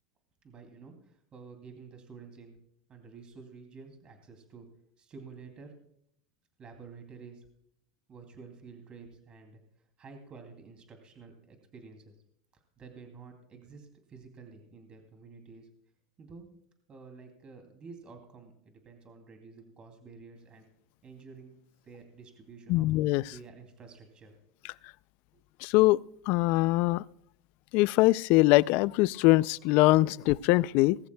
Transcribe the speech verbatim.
by you know uh, giving the students in under resource regions access to stimulator laboratories, virtual field trips, and high quality instructional experiences that may not exist physically in their communities. Though uh, like uh, these outcome it depends on reducing cost barriers and ensuring fair distribution of Yes. A R infrastructure. So, uh, if I say like every student learns differently,